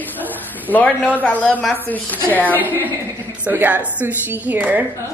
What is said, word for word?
Lord knows I love my sushi, child. So we got sushi here.